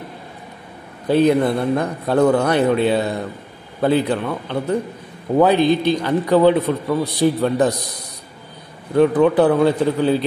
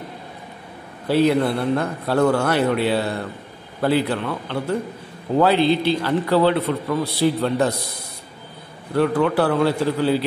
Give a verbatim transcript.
கையை நல்லா கழுவுறது தான் இதோடைய பலவீகரணம். அடுத்து avoid eating uncovered food from street vendors. ரோட்டோரங்களே தெருக்களில்